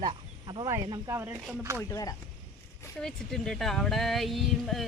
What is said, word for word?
ഇതാ അപ്പോൾ വയ നമുക്ക് അവരുടെ അടുത്തൊന്ന് പോയിട്ട് വരാം വെച്ചിട്ടുണ്ട് കേട്ടോ അവിടെ ഈ